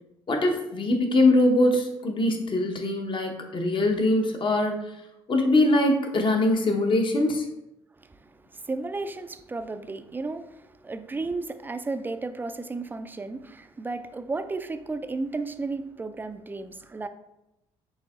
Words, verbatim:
What if we became robots? Could we still dream like real dreams, or would it be like running simulations? Simulations probably, you know, uh, dreams as a data processing function, but what if we could intentionally program dreams? Like